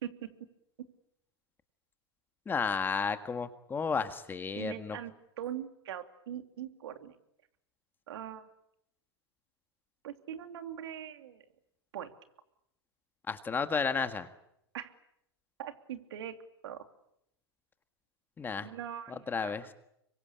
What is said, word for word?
Nah, ¿cómo, cómo va a ser? Tienes No. Antón, Gaudí y Cornet. Ah, pues tiene un nombre poético. Astronauta de la NASA. Arquitecto. Nah, No, otra vez.